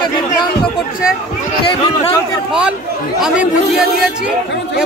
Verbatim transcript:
বিভ্রান্ত করছে সেই বিভ্রান্তের ফল আমি বুঝিয়ে দিয়েছি।